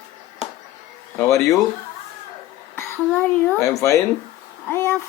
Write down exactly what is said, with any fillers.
How are you? How are you? I am fine. I am